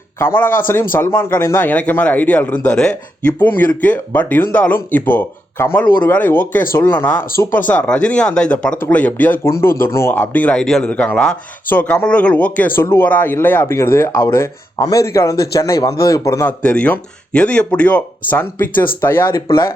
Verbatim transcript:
கமலஹாசனையும் சல்மான் கானையும் தான் எனக்கு மாதிரி ஐடியாவில் இருந்தார், இப்பவும் இருக்குது. பட் இருந்தாலும் இப்போது கமல் ஒரு வேளை ஓகே சொல்லனா சூப்பர் ஸ்டார் ரஜினிகாந்த் இந்த படத்துக்குள்ளே எப்படியாவது கொண்டு வந்துடணும் அப்படிங்கிற ஐடியாவில் இருக்காங்களா. ஸோ கமல் அவர்கள் ஓகே சொல்லுவாரா இல்லையா அப்படிங்கிறது அவர் அமெரிக்காவிலேருந்து சென்னை வந்ததுக்கு அப்புறம் தான் தெரியும். எது எப்படியோ சன் பிக்சர்ஸ் தயாரிப்பில்